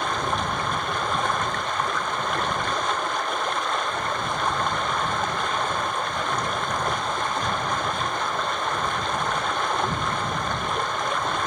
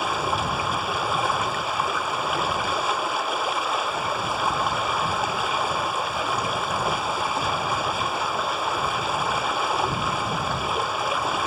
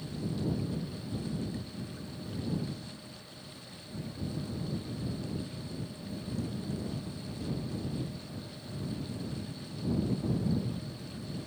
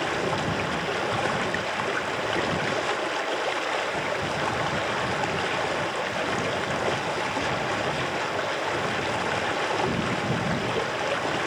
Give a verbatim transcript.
(no speech)